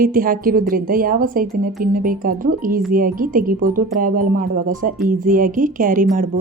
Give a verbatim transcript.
ರೀತಿ ಹಾಕಿರೋದ್ರಿಂದ ಯಾವ ಸೈಜಿನ ಪಿನ್ ಬೇಕಾದರೂ ಈಸಿಯಾಗಿ ತೆಗಿಬೋದು. ಟ್ರಾವೆಲ್ ಮಾಡುವಾಗ ಸಹ ಈಸಿಯಾಗಿ ಕ್ಯಾರಿ ಮಾಡ್ಬೋದು.